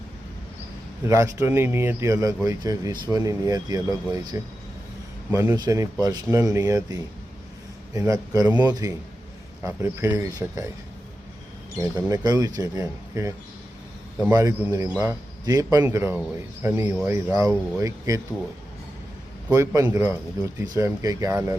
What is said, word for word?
રાષ્ટ્રની નિયતિ અલગ હોય છે, વિશ્વની નિયતિ અલગ હોય છે. મનુષ્યની પર્સનલ નિયતિ એના કર્મોથી આપણે ફેરવી શકાય છે. મેં તમને કહ્યું છે તેમ કે તમારી કુંડળીમાં જે પણ ગ્રહ હોય, શનિ હોય, રાહુ હોય, કેતુ હોય, કોઈ પણ ગ્રહ, જ્યોતિષો એમ કહે કે આ